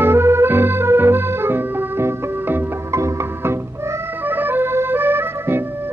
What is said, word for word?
(no speech)